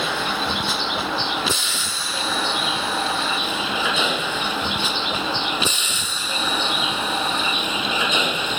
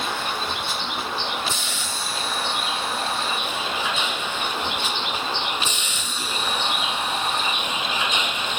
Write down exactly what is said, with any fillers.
(no speech)